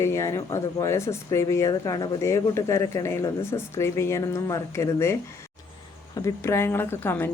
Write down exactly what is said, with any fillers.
ചെയ്യാനും അതുപോലെ സബ്സ്ക്രൈബ് ചെയ്യാതെ കാണുന്ന പുതിയ കൂട്ടുകാരൊക്കെ ആണെങ്കിൽ ഒന്ന് സബ്സ്ക്രൈബ് ചെയ്യാനൊന്നും മറക്കരുത്. അഭിപ്രായങ്ങളൊക്കെ കമൻറ്റ്